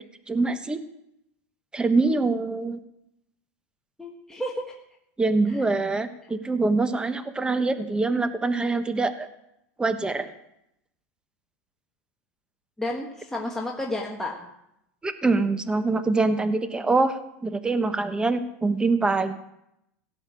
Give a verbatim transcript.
Cuma si Hermio yang dua itu Gomo, soalnya aku pernah lihat dia melakukan hal yang tidak wajar. Dan sama-sama ke jantan. Mm-mm, sama-sama ke jantan. Jadi kayak, oh berarti emang kalian umpimpai.